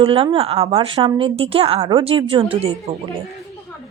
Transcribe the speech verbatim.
করলাম আবার সামনের দিকে আরও জীবজন্তু দেখবো বলে।